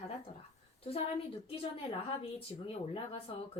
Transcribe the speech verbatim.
닫았더라. 두 사람이 눕기 전에 라합이 지붕에 올라가서 그